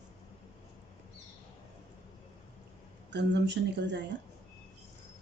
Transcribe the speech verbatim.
Consumption निकल जाएगा।